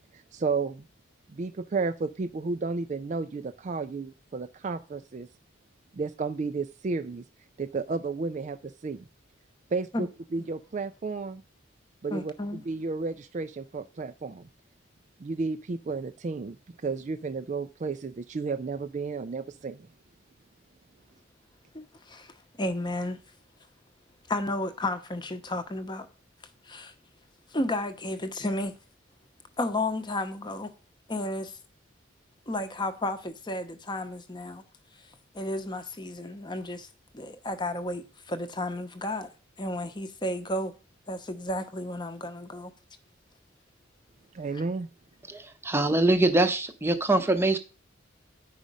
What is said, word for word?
So be prepared for people who don't even know you to call you for the conferences that's going to be this series that the other women have to see. Facebook will be your platform, but it will mm-hmm. be your registration platform. You need people in the team because you're going to go places that you have never been or never seen. Amen. I know what conference you're talking about. God gave it to me a long time ago, and it's like how Prophet said, the time is now. It is my season. I'm just, I gotta wait for the time of God. And when he say go, that's exactly when I'm gonna go. Amen. Hallelujah. That's your confirmation.